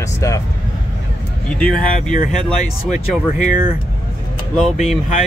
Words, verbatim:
stuff. You do have your headlight switch over here, low beam, high